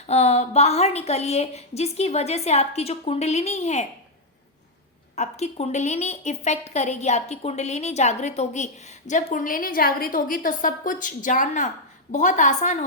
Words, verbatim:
बाहर निकलिए, जिसकी वजह से आपकी जो कुंडलिनी है, आपकी कुंडलिनी इफेक्ट करेगी, आपकी कुंडलिनी जागृत होगी। जब कुंडलिनी जागृत होगी तो सब कुछ जानना बहुत आसान हो